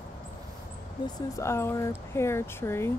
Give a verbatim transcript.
This is our pear tree.